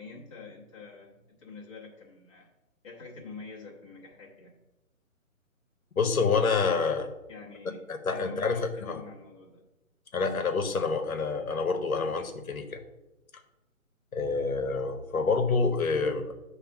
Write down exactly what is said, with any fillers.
انت انت انت بالنسبه لك كان ايه الحاجات المميزه في النجاحات يعني؟ بص هو انا يعني انت انت كلمني عارف كلمني آه، عن الموضوع ده. انا انا بص انا انا انا برضو انا مهندس ميكانيكا. آه، فبرضو آه،